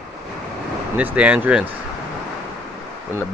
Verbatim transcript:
And this is the entrance from the